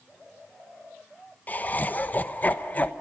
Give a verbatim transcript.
(no speech)